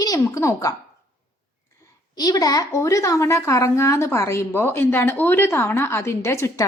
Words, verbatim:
ഇനി നമുക്ക് നോക്കാം. ഇവിടെ ഒരു തവണ കറങ്ങാന്ന് പറയുമ്പോൾ എന്താണ്, ഒരു തവണ അതിന്റെ ചുറ്റളവ്